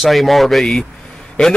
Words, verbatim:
same R V. And